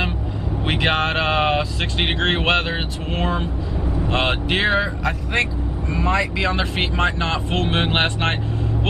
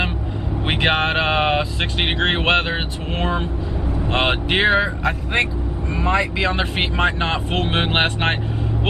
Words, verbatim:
We got uh, sixty degree weather, it's warm. Uh, deer, I think, might be on their feet, might not. Full moon last night.